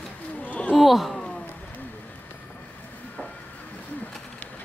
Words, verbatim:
우와.